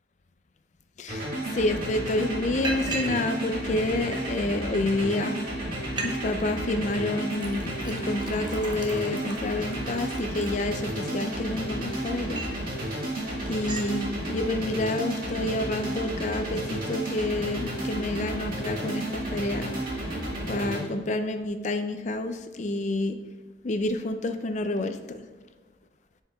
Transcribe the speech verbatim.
Cierto, hoy muy emocionada porque eh, hoy día mis papás firmaron el contrato de compra-venta, así que ya es oficial que nos vamos para allá. Y yo por mi lado estoy ahorrando cada pesito que, que me gano acá con estas tareas para comprarme mi tiny house y vivir juntos pero no revueltos.